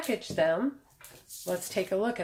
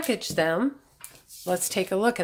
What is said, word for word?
package them. Let's take a look at